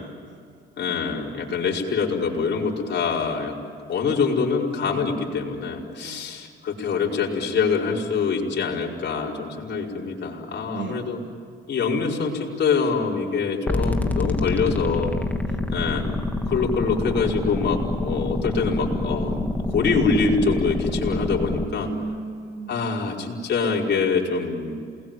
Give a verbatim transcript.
예. 약간 레시피라든가 뭐 이런 것도 다 어느 정도는 감은 있기 때문에 그렇게 어렵지 않게 시작을 할 수 있지 않을까 좀 생각이 듭니다. 아 네. 아무래도 이 역류성 식도염 이게 좀 너무 걸려서 예 콜록콜록 해 가지고 막 어 어떨 때는 막 어 골이 울릴 정도의 기침을 하다 보니까 아 진짜 이게 좀